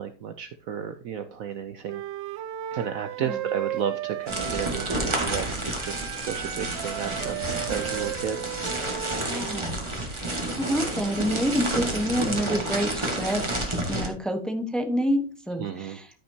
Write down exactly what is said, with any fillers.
like much for, you know, playing anything kind of active, but I would love to kind of get into that because it's such a big thing I've done since I was a little kid. I like that, and you're even teaching them really great stress, you know, coping techniques of, Mhm.